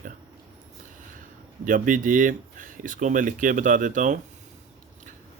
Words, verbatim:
जब भी जे इसको मैं लिख के बता देता हूँ,